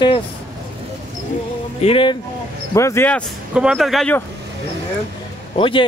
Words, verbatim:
Miren, buenos días. ¿Cómo andas, gallo? Bien, bien. Oye.